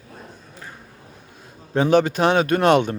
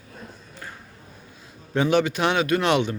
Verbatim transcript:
Ben de bir tane dün aldım.